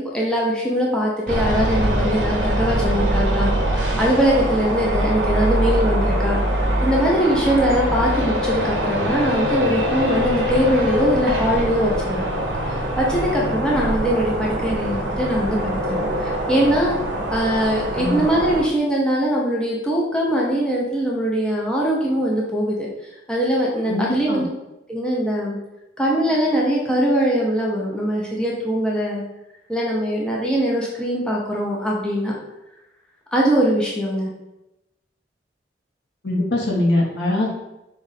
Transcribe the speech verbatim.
எல்லா விஷயங்களும் பார்த்துட்டு யாராவது எனக்கு வந்து ஏதாவது தகவல் சொல்லியிருக்காங்களா, அலுவலகத்துலேருந்து எது எனக்கு ஏதாவது மெயில் வந்திருக்கா, இந்த மாதிரி விஷயங்களெல்லாம் பார்த்து முடிச்சதுக்கப்புறமா நான் வந்து என்னுடைய ஃபோன் வந்து அந்த டேபிள்லேயோ இல்லை ஹால்லேயோ வச்சுருவேன். வச்சதுக்கப்புறமா நான் வந்து என்னுடைய படுக்கையில் வந்துட்டு நான் வந்து படுத்துருவேன். ஏன்னா இந்த மாதிரி விஷயங்கள்னால நம்மளுடைய தூக்கம், அதே நேரத்தில் நம்மளுடைய ஆரோக்கியமும் வந்து போகுது. அதில் வந்து அதுலேயே கண்டிப்பா. வந்து பார்த்திங்கன்னா இந்த கண்ணுலலாம் நிறைய கருவளையம்லாம் வரும். நம்ம சரியா தூங்கலை, இல்லை நம்ம நிறைய நேரம் ஸ்க்ரீன் பார்க்குறோம் அப்படின்னா, அது ஒரு விஷயங்க. கண்டிப்பா சொன்னீங்க. அழகா